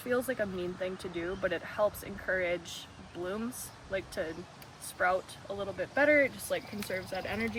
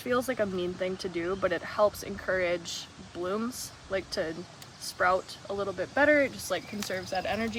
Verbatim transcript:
Feels like a mean thing to do, but it helps encourage blooms like to sprout a little bit better. It just like conserves that energy.